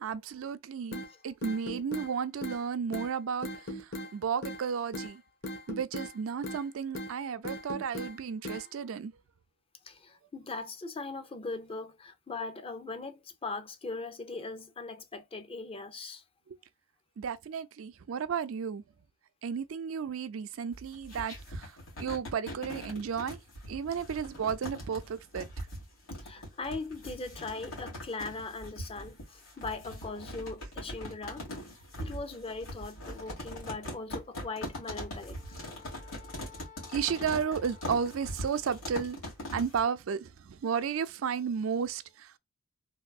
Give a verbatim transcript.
Absolutely. It made me want to learn more about bog ecology, which is not something I ever thought I would be interested in. That's the sign of a good book, but uh, when it sparks curiosity is unexpected areas. Definitely. What about you? Anything you read recently that you particularly enjoy, even if it is wasn't a perfect fit? I did a try a Clara and the Sun by Akazu Ishiguro. It was very thought-provoking but also a quite melancholic. Ishigaru is always so subtle and powerful. What did you find most